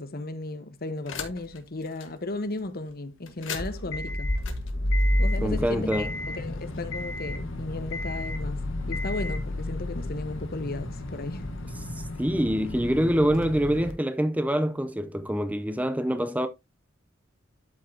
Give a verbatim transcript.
Los han venido, está viendo Bad Bunny, Shakira, a Perú han venido un montón, y en general a Sudamérica. O sea, no Me sé si sientes encanta. que, o que están como que viniendo cada vez más. Y está bueno, porque siento que nos tenían un poco olvidados por ahí. Sí, es que yo creo que lo bueno de Latinoamérica es que la gente va a los conciertos, como que quizás antes no pasaba